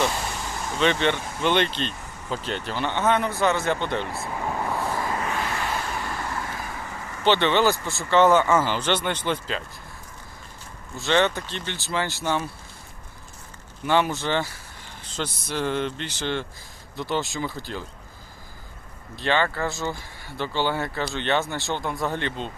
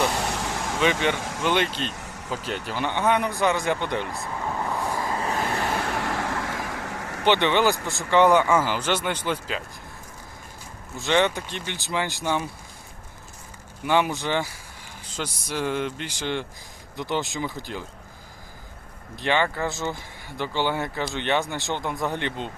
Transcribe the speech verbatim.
вибір великий пакетів. Вона, ага, ну зараз я подивлюся. Подивилась, пошукала, ага, вже знайшлось п'ять. Вже такі більш-менш нам, нам вже щось більше до того, що ми хотіли. Я кажу, до колеги кажу, я знайшов там взагалі був